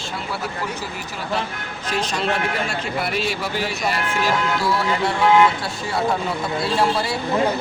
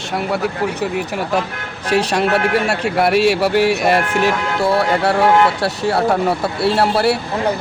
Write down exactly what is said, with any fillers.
সাংবাদিক পরিচয় দিয়েছেন, অর্থাৎ সেই সাংবাদিকের নাকি গাড়ি এভাবে সিলেট তো এগারো পঁচাশি আটান্ন অর্থাৎ এই নাম্বারে